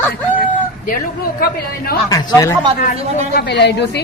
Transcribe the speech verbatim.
เดี๋ยวลูกๆเข้าไปเลยเนาะลองเข้ามาดูซิลูกๆเข้าไปเลยดูซิ